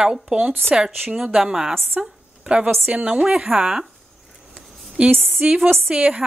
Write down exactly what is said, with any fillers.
o ponto certinho da massa, para você não errar. E se você errar